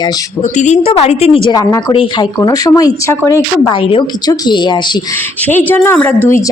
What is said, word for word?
আসবো। প্রতিদিন তো বাড়িতে নিজে রান্না করেই খাই, কোনো সময় ইচ্ছা করে একটু বাইরেও কিছু খেয়ে আসি। সেই জন্য আমরা দুই